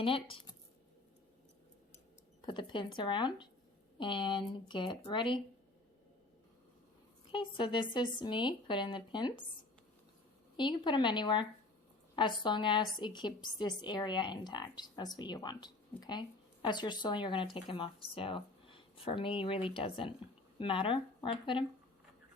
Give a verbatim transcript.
it, put the pins around, and get ready. Okay, so this is me putting the pins. You can put them anywhere as long as it keeps this area intact. That's what you want, okay? As you're sewing, you're going to take them off. So for me, it really doesn't matter where I put them.